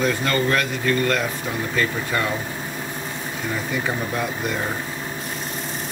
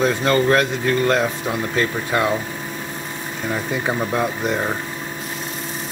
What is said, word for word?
There's no residue left on the paper towel, and I think I'm about there.